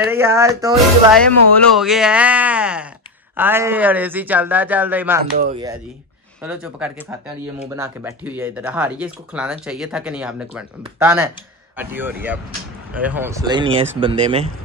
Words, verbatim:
अरे यार तो भाई माहौल हो गया है। आए अरे सी चलता चलता ही बंद हो गया जी। चलो चुप करके खाते हैं। ये मुंह बना के बैठी हुई है इधर। हार ये इसको खिलाना चाहिए था कि नहीं, आपने कमेंट में बताना है। पार्टी हो रही है अब। अरे हौसला ही नहीं है इस बंदे में।